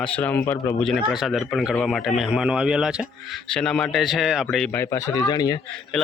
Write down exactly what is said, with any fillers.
આશ્રમ પર પ્રભુજીને પ્રસાદ અર્પણ કરવા માટે મહેમાનો આવેલા છે. શેના માટે છે આપણે એ ભાઈ પાસેથી જાણીએ.